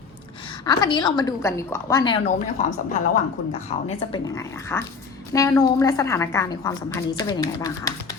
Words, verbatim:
อ่ะคราวนี้เรามาดูกันดีกว่าว่าแนวโน้มในความสัมพันธ์ระหว่างคุณกับเขาเนี่ยจะเป็นยังไงนะคะแนวโน้มและสถานการณ์ในความสัมพันธ์นี้จะเป็นยังไงบ้างคะ